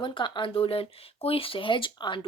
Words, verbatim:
का आंदोलन कोई सहज आंदोलन